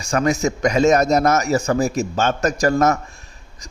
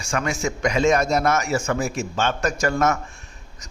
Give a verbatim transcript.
समय से पहले आ जाना या समय के बाद तक चलना,